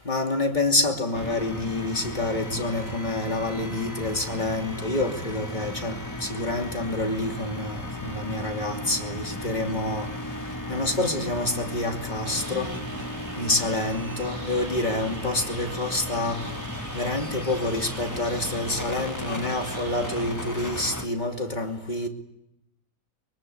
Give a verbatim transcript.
Ma non hai pensato magari di visitare zone come la Valle d'Itria, il Salento? Io credo che, cioè, sicuramente andrò lì con la mia ragazza, visiteremo. L'anno scorso siamo stati a Castro, in Salento, devo dire è un posto che costa veramente poco rispetto al resto del Salento, non è affollato di turisti, molto tranquillo.